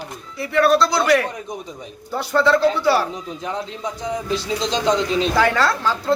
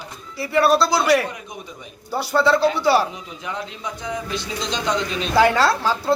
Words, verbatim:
এই পেয়ারা কত পড়বে? দশ হাজার কবুতর নতুন, যারা ডিম বাচ্চা বেশি নিতে চান তাদের জন্য, তাই না? মাত্র